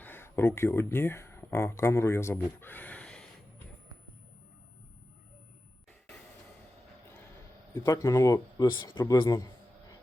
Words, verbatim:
Руки одні, а камеру я забув. І так минуло десь приблизно